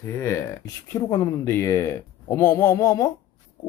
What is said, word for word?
십 킬로그램가 넘는데 얘. 어머 어머 어머 어머.